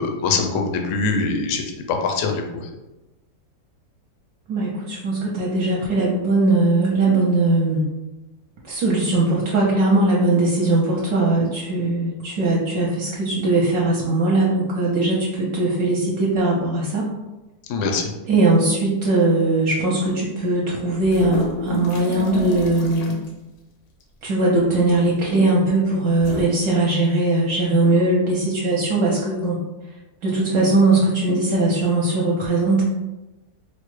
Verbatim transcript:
Heu, moi ça me convenait plus et j'ai fini par partir du coup, ouais. Bah, écoute, je pense que tu as déjà pris la bonne, heu, la bonne, hem, solution pour toi, clairement la bonne décision pour toi, heu, tu tu as tu as fait ce que tu devais faire à ce moment-là, donc heu, déjà tu peux te féliciter par rapport à ça Merci. et ensuite, heu, je pense que tu peux trouver un un moyen de, mmh, tu vois, d'obtenir les clés un peu pour, heu, réussir à gérer, heu, gérer au mieux les situations parce que bon, de toute façon, dans ce que tu me dis, ça va sûrement se représenter.